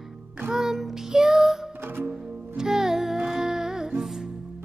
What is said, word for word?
Computer.